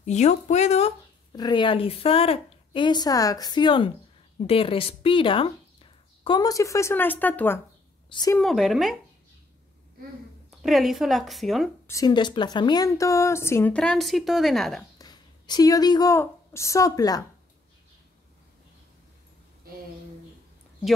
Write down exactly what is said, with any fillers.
yo puedo realizar esa acción de respira como si fuese una estatua, sin moverme. Realizo la acción sin desplazamiento, sin tránsito de nada. Si yo digo sopla,